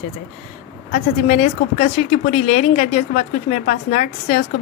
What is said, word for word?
अच्छे से। अच्छा जी, मैंने इसको कस्टर्ड की पूरी लेयरिंग कर दी। उसके बाद कुछ मेरे पास नट्स है, उसको